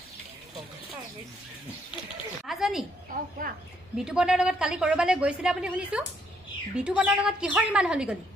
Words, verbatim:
আজানি অ কোৱা বিটু বনৰ লগত কালি কৰবালে গৈছিল আপুনি শুনিছো বিটু বনৰ লগত কিহৰ ইমান হলি গলি